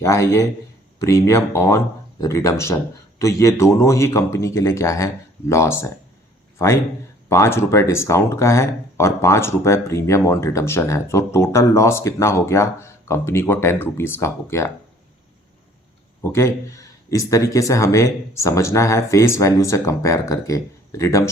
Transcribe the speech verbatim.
क्या है ये, प्रीमियम ऑन रिडम्पशन। तो ये दोनों ही कंपनी के लिए क्या है, लॉस है। फाइन, पाँच रुपए डिस्काउंट का है और पाँच रुपए प्रीमियम ऑन रिडम्पशन है। तो टोटल लॉस कितना हो गया, कंपनी को टेन रुपीज का हो गया। ओके, इस तरीके से हमें समझना है फेस वैल्यू से कंपेयर करके रिडम्पशन